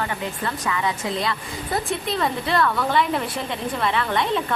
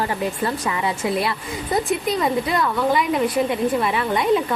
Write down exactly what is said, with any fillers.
அப்டேட்ஸ்லாம் share ஆச்சு இல்லையா. So சித்தி வந்துட்டு அவங்களா இந்த விஷயம் தெரிஞ்சு வராங்களா இல்லை